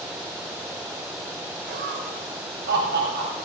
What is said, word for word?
(no speech)